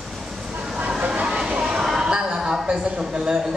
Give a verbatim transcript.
นั่นแหละครับไปสนุกกันเลย